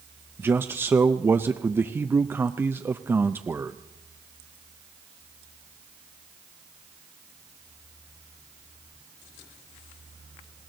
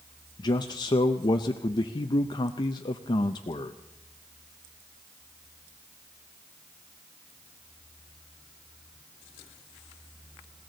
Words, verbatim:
Just so was it with the Hebrew copies of God's Word.